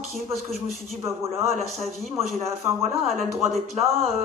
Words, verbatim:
parce que je me suis dit, bah voilà, elle a sa vie, moi j'ai la, enfin voilà, elle a le droit d'être là. Euh...